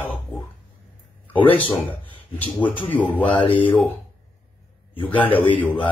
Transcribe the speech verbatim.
abakulu olw'ensonga nti we tuli olwaleero Uganda weeri olwa